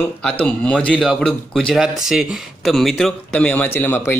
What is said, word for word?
આ તો મોજીલો આપણું ગુજરાત છે। તો મિત્રો તમે અમારા ચેનલમાં પહેલી